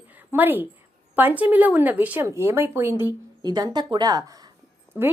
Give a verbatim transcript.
మరి పంచమిలో ఉన్న విషయం ఏమైపోయింది? ఇదంతా కూడా